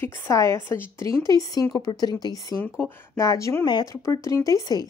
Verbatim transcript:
fixar essa de trinta e cinco por trinta e cinco na de um metro por trinta e seis.